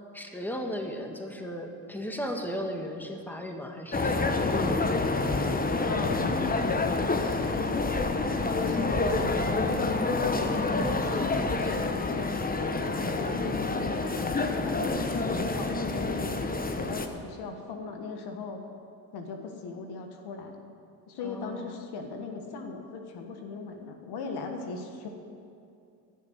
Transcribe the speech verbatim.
使用的语言就是平时上学用的语言是法语吗？还是？是要疯了，那个时候感觉不行，我得要出来，所以我当时选的那个项目就全部是英文的，我也来不及学。